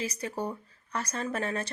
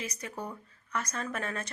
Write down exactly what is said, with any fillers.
रिश्ते को आसान बनाना